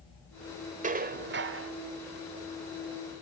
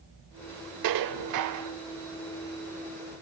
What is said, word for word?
(no speech)